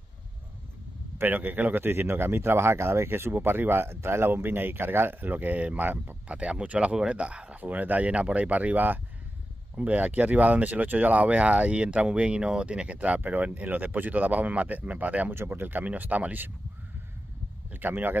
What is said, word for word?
Pero que, que es lo que estoy diciendo, que a mí trabajar cada vez que subo para arriba, traer la bombina y cargar, lo que más pateas mucho la furgoneta. La furgoneta llena por ahí para arriba. Hombre, aquí arriba donde se lo echo yo a las ovejas, ahí entra muy bien y no tienes que entrar. Pero en, en los depósitos de abajo me, mate, me patea mucho porque el camino está malísimo. El camino aquel